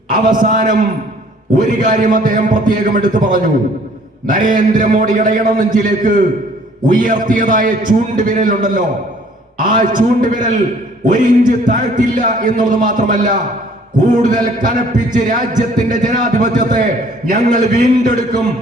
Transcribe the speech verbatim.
അവസാനം ഒരു കാര്യം അദ്ദേഹം പ്രത്യേകം എടുത്തു പറഞ്ഞു. നരേന്ദ്രമോദിയുടെ ഇടനെഞ്ചിലേക്ക് ഉയർത്തിയതായ ചൂണ്ടുവിരലുണ്ടല്ലോ, ആ ചൂണ്ടുവിരൽ ഒരു ഇഞ്ച് താഴ്ത്തില്ല എന്നുള്ളത് മാത്രമല്ല, കൂടുതൽ കനപ്പിച്ച് രാജ്യത്തിന്റെ ജനാധിപത്യത്തെ ഞങ്ങൾ വീണ്ടെടുക്കും